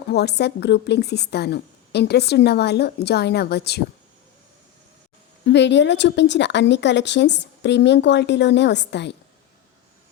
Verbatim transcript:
WhatsApp group links ఇస్తాను. Interest ఉన్న వాళ్ళు జాయిన్ అవ్వచ్చు. వీడియోలో చూపించిన అన్ని కలెక్షన్స్ ప్రీమియం క్వాలిటీలోనే వస్తాయి.